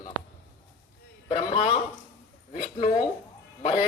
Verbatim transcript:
Brahma, Vishnu, Mahesh